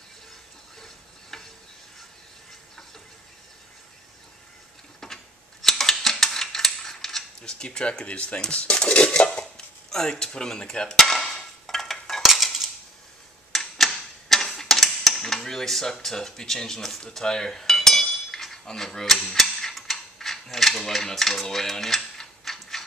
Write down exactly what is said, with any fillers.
Just keep track of these things. I like to put them in the cap. It would really suck to be changing the, the tire on the road and have the lug nuts roll away on you.